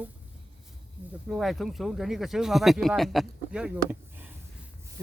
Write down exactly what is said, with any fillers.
จะปลูกไว้สูงๆเดี๋ยวนี้ก็ซื้อมาไว้ที่บ้านเยอะอยู่